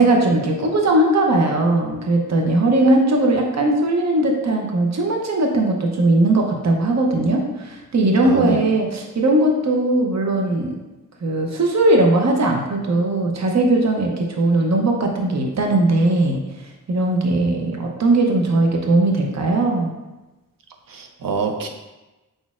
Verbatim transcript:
제가 좀 이렇게 꾸부정한가 봐요. 그랬더니 허리가 한쪽으로 약간 쏠리는 듯한 그런 측만증 같은 것도 좀 있는 것 같다고 하거든요. 근데 이런 거에 이런 것도 물론 그 수술 이런 거 하지 않고도 자세 교정에 이렇게 좋은 운동법 같은 게 있다는데 이런 게 어떤 게 좀 저에게 도움이 될까요? 어, 기,